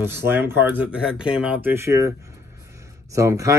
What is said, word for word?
Slam cards that had came out this year. So I'm kind